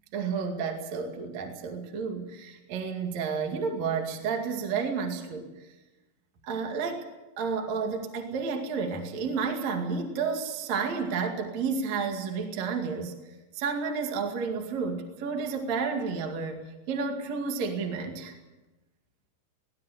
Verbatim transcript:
Oh, that's so true. That's so true. And uh, you know what? That is very much true. Uh, like, uh, oh, that's like, very accurate actually. In my family, the sign that the peace has returned is someone is offering a fruit. Fruit is apparently our, you know, truce agreement.